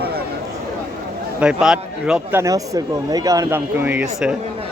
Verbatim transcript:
ভাই পাট রপ্তানি হচ্ছে কম, এই কারণে দাম কমে গেছে।